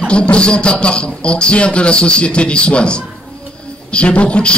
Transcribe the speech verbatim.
composante à part entière de la société niçoise. J'ai beaucoup de